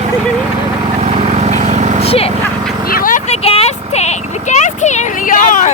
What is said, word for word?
Shit, you left the gas tank, the gas can in the yard.